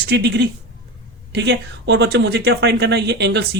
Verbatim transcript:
Sixty degree, ठीक है। और बच्चों मुझे क्या फाइंड करना है, ये एंगल सी